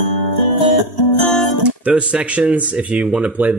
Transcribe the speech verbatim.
Those sections, if you want to play